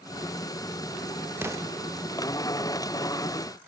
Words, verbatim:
(no speech)